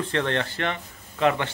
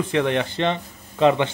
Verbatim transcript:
Rusiyada yaşayan qardaşlar